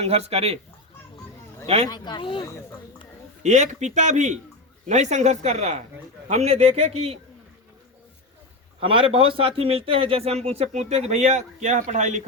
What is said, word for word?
संघर्ष करे? एक पिता भी नहीं संघर्ष कर रहा है। हमने देखे कि हमारे बहुत साथी मिलते हैं, जैसे हम उनसे पूछते हैं कि भैया क्या है पढ़ाई लिखाई